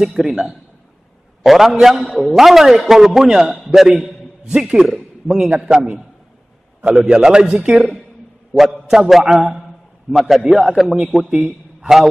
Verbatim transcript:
zikrina. Orang yang lalai kolbunya dari zikir, mengingat kami. Kalau dia lalai zikir, wattaba'a, maka dia akan mengikuti hawa